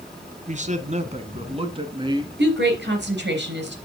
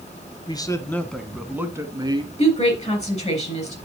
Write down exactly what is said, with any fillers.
He said nothing, but looked at me. Too great concentration is